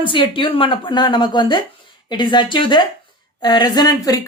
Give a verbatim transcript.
frequency tune பண்ண பண்ண நமக்கு வந்து it is achieve the uh, resonant frequency